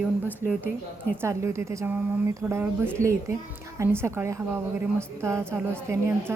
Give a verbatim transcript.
येऊन बसले होते, हे चालले होते, त्याच्यामुळे मग मी थोडा वेळ बसले इथे. आणि सकाळी हवा वगैरे मस्त चालू असते आणि यांचा